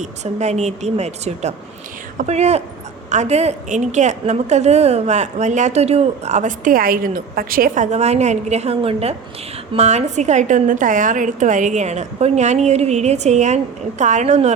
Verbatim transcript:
സ്വന്തം അനിയത്തി മരിച്ചു കേട്ടോ. അപ്പോൾ അത് എനിക്ക് നമുക്കത് വല്ലാത്തൊരു അവസ്ഥയായിരുന്നു. പക്ഷേ ഭഗവാന്റെ അനുഗ്രഹം കൊണ്ട് മാനസികമായിട്ടൊന്ന് തയ്യാറെടുത്ത് വരികയാണ്. അപ്പോൾ ഞാൻ ഈ ഒരു വീഡിയോ ചെയ്യാൻ കാരണമെന്ന്